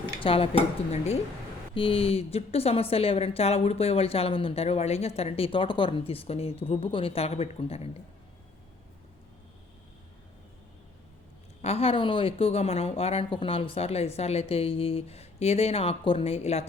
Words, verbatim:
చాలా పెరుగుతుందండి. ఈ జుట్టు సమస్యలు ఎవరైనా చాలా ఊడిపోయే వాళ్ళు చాలామంది ఉంటారు. వాళ్ళు ఏం చేస్తారంటే ఈ తోటకూరని తీసుకొని రుబ్బుకొని తలకబెట్టుకుంటారండి. ఆహారంలో ఎక్కువగా మనం వారానికి ఒక నాలుగు సార్లు ఐదు సార్లు అయితే ఈ ఏదైనా ఆకుకూరని ఇలా